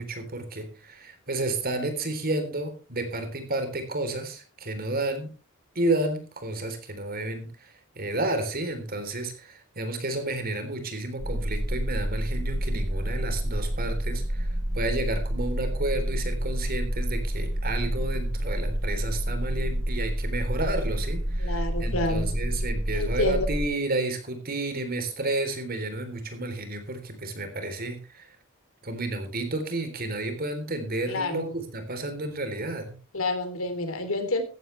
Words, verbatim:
mucho porque pues están exigiendo de parte y parte cosas que no dan y dan cosas que no deben eh, dar, ¿sí? Entonces, digamos que eso me genera muchísimo conflicto y me da mal genio que ninguna de las dos partes pueda llegar como a un acuerdo y ser conscientes de que algo dentro de la empresa está mal y hay, y hay que mejorarlo, ¿sí? Claro, claro. Entonces empiezo a Entiendo. debatir, a discutir y me estreso y me lleno de mucho mal genio porque pues me parece como inaudito que, que nadie pueda entender lo que Claro, está pasando en realidad. claro, André, mira, yo entiendo.